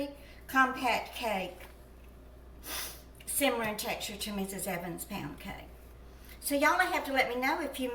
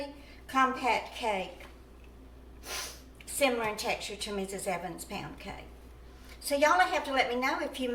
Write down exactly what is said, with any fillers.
compact cake, similar in texture to Missus Evans' pound cake. So y'all have to let me know if you